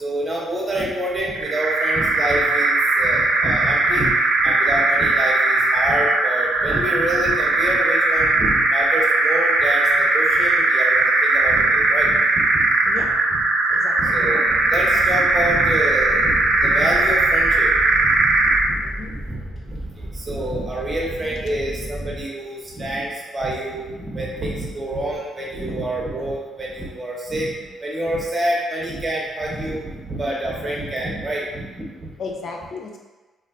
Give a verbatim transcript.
So now both are important. Without friends, life is uh, uh, empty, and without money, life is hard. But when we really compare which one matters more, that's the question we are going to think about today, right? Yeah, exactly. So let's talk about uh, the value of friendship. So a real friend is somebody who stands by you when things go wrong, when you are broke, when you are sick, when you are sad. Money can't hug you, but a friend can, right? Exactly.